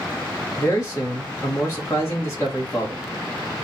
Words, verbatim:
Very soon, a more surprising discovery followed.